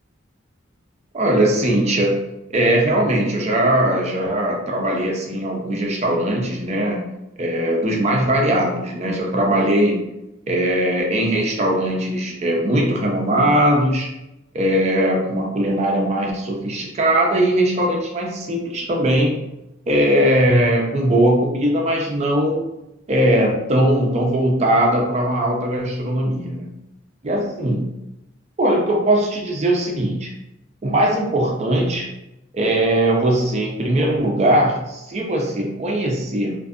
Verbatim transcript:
Olha, Cíntia, é, realmente, eu já, já trabalhei assim, em alguns restaurantes, né, é, dos mais variados, né? Já trabalhei é, em restaurantes é, muito renomados, é, com uma culinária mais sofisticada e restaurantes mais simples também, é, com boa comida, mas não é, tão, tão voltada para uma alta gastronomia, né? E assim, olha, o que eu posso te dizer é o seguinte: o mais importante é você, em primeiro lugar, se você conhecer